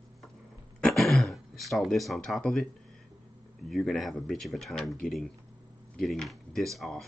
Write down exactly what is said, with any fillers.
install this on top of it, you're gonna have a bitch of a time getting getting this off.